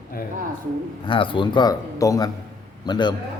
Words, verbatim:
ห้าศูนย์ห้าศูนย์ก็ตรงกันเหมือนเดิม